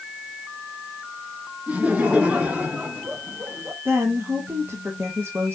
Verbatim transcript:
Then, hoping to forget his woes